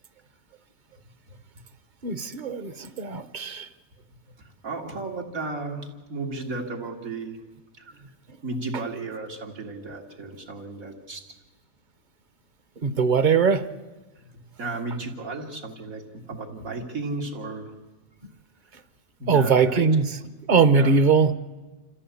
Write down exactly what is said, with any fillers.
Let me see what it's about. How, how about uh, movies that about the medieval era, something like that, and something that's The what era? uh, medieval, something like about Vikings or Oh, the Knights. Vikings. Oh, Yeah, medieval.